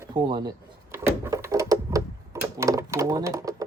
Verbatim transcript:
pull on it. When you pull on it,